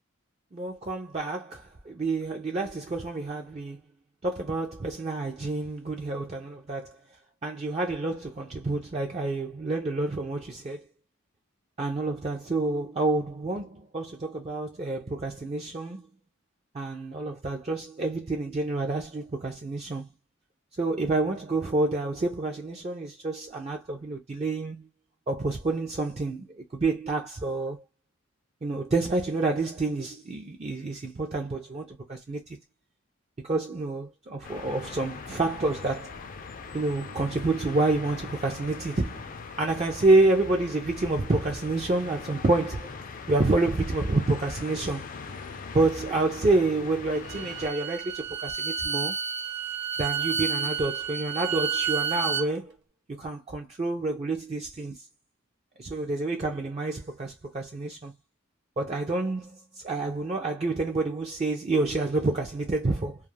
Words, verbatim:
Welcome back. We the last discussion we had, we talked about personal hygiene, good health, and all of that. And you had a lot to contribute. Like I learned a lot from what you said and all of that. So I would want us to talk about uh, procrastination and all of that. Just everything in general that has to do with procrastination. So if I want to go further, I would say procrastination is just an act of you know delaying or postponing something. It could be a task or you know, despite you know that this thing is is, is important, but you want to procrastinate it because you know of, of some factors that you know contribute to why you want to procrastinate it. And I can say everybody is a victim of procrastination at some point. You are following victim of procrastination. But I would say when you're a teenager, you're likely to procrastinate more than you being an adult. When you're an adult, you are now aware you can control, regulate these things. So there's a way you can minimize procrast- procrastination. But I don't, I will not agree with anybody who says he or she has not procrastinated before.